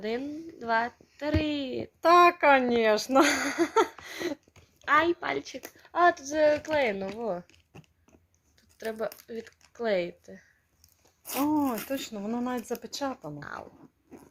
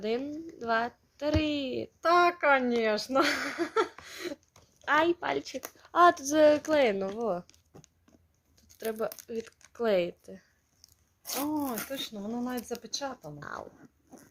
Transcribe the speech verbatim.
Один, два, три. Так, звісно. Ай, пальчик. А, тут заклеєно, во. Тут треба відклеїти. О, точно, воно навіть запечатано. Ау.